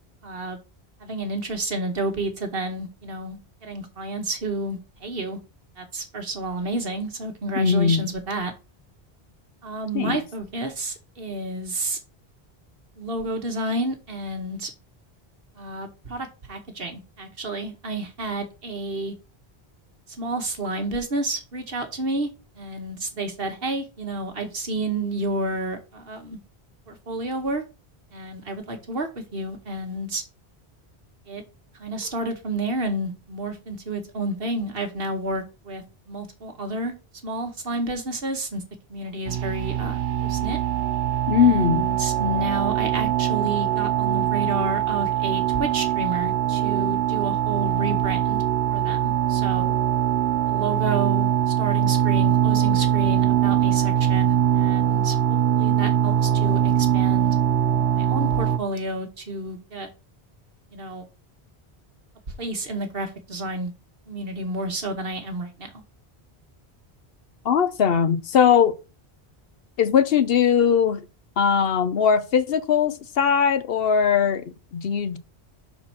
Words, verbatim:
uh, having an interest in Adobe to then, you know, getting clients who pay you. That's, first of all, amazing. So congratulations mm. with that. Um, my focus is logo design and uh, product packaging, actually. I had a small slime business reach out to me, and they said, hey, you know, I've seen your um, portfolio work, and I would like to work with you. And it kind of started from there and morphed into its own thing. I've now worked with multiple other small slime businesses since the community is very uh, close-knit. Mm. And now I actually got on the radar of a Twitch streamer to do a whole rebrand for them. So a logo, starting screen, closing screen, About Me section, and hopefully that helps to expand my own portfolio to get, you know, a place in the graphic design community more so than I am right now. Awesome. So is what you do um, more physical side, or do you